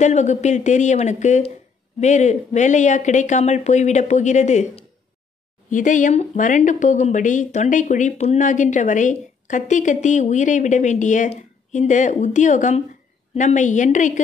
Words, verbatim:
முதல் வகுப்பில் தேறியவனுக்கு வேறு வேலையா கிடைக்காமல் போய்விடப் போகிறது? இதயம் வறண்டு போகும்படி தொண்டைக்குழி புண்ணாகின்ற வரை கத்தி கத்தி உயிரை விட வேண்டிய இந்த உத்தியோகம் நம்மை என்றைக்கு